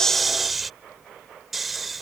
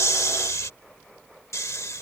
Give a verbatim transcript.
(no speech)